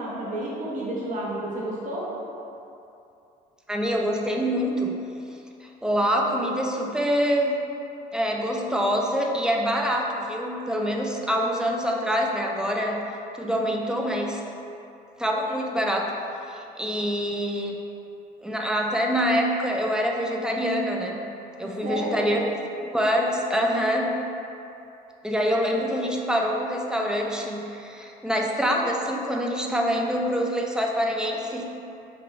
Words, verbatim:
Também comida de lá, você gostou? Amiga, eu gostei muito. Lá a comida é super é, gostosa e é barato, viu? Pelo menos há uns anos atrás, né? Agora tudo aumentou, mas tava muito barato. E na- até na época eu era vegetariana, né? Eu fui vegetariana por Sério? cinco anos, aham. E aí eu lembro que a gente parou num restaurante na estrada, assim, quando a gente tava indo para os Lençóis Maranhenses.